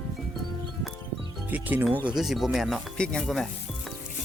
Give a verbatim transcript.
พริกขี้หนูก็คือสิบ่แม่นเนาะพริกยังก็แม่